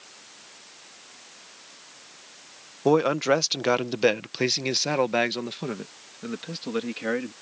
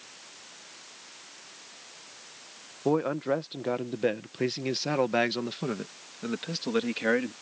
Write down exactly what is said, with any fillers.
Boy undressed and got into bed, placing his saddlebags on the foot of it, and the pistol that he carried